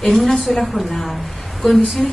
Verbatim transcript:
en una sola jornada. Condiciones